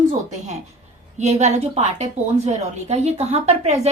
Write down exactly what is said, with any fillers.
होते हैं, ये वाला जो पार्ट है पोन्स वेरोली का, ये कहाँ पर प्रेजेंट